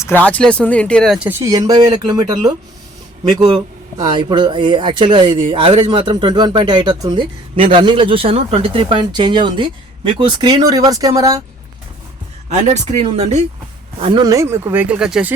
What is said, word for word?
Scratch less ఉంది. Interior వచ్చేసి ఎనభై వేల కిలోమీటర్లు మీకు ఇప్పుడు యాక్చువల్గా ఇది యావరేజ్ మాత్రం ట్వంటీ వన్ పాయింట్ ఎయిట్ వస్తుంది. నేను రన్నింగ్లో చూశాను ట్వంటీ త్రీ పాయింట్ చేంజ్ ఉంది. మీకు screen reverse camera Android screen ఉందండి, అన్నీ ఉన్నాయి మీకు వెహికల్కి వచ్చేసి.